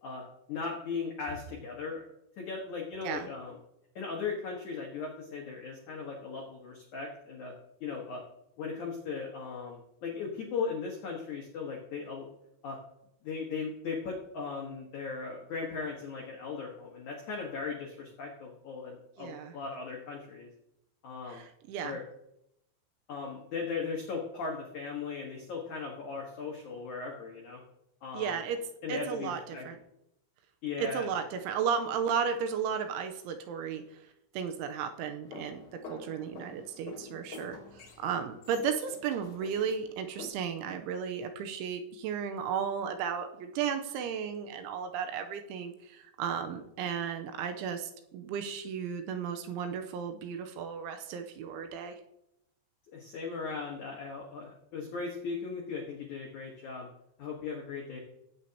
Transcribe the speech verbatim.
uh, not being as together together, like, you know, like, Yeah. um, in other countries, I do have to say there is kind of like a level of respect and, uh, you know, uh, when it comes to, um, like, you know, people in this country still like they, uh, uh, they they they put, um, their grandparents in like an elder home, and that's kind of very disrespectful in a Yeah. lot of other countries, um, Yeah. where, um, they're they're they're still part of the family and they still kind of are social wherever, you know, Yeah, um, it's and they it's have a to be lot respect different. It's a Yeah. lot different. A lot a lot of there's a lot of isolatory things that happen in the culture in the United States for sure. Um, but this has been really interesting. I really appreciate hearing all about your dancing and all about everything. Um, and I just wish you the most wonderful, beautiful rest of your day. S same around, I I, uh, it was great speaking with you, I think you did a great job. I hope you have a great day.